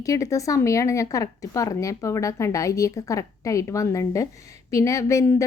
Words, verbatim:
എടുത്ത സമയമാണ് ഞാൻ കറക്റ്റ് പറഞ്ഞത്. ഇപ്പോൾ ഇവിടെ കണ്ട അരിയൊക്കെ കറക്റ്റായിട്ട് വന്നിട്ടുണ്ട്. പിന്നെ വെന്ത